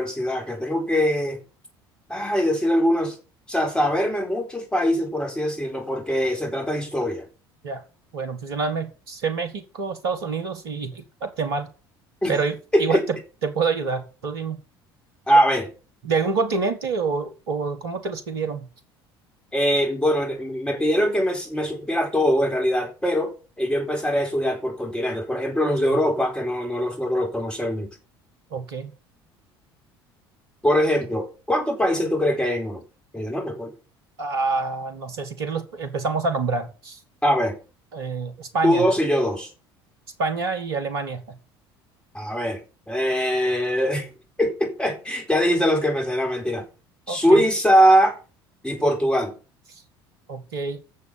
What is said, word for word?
universidad, que tengo que ay, decir algunos, o sea, saberme muchos países, por así decirlo, porque se trata de historia. Ya, bueno, pues yo nada me sé México, Estados Unidos y Guatemala, pero igual te, te puedo ayudar. Tú dime. A ver. ¿De algún continente o, o cómo te los pidieron? Eh, bueno, me pidieron que me, me supiera todo en realidad, pero eh, yo empezaré a estudiar por continentes. Por ejemplo, los de Europa, que no, no los logro conocer mucho. Ok. Por ejemplo, ¿cuántos países tú crees que hay en Europa? Yo no recuerdo. Ah, no sé, si quieres los empezamos a nombrar. A ver. Eh, España. Tú dos y yo dos. España y Alemania. A ver. Eh... ya dijiste los que me serán mentira. Okay. Suiza y Portugal. Ok.